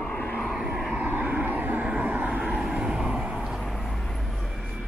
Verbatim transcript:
(no speech)